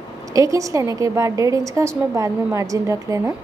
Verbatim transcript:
एक इंच लेने के बाद डेढ़ इंच का उसमें बाद में मार्जिन रख लेना।